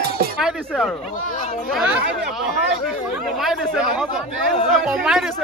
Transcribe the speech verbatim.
Mind this,